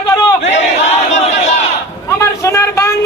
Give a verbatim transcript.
আমার সোনার বাংলা।